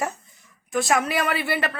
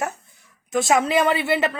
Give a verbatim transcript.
একটা। তো সামনে আমার ইভেন্ট, আপনারা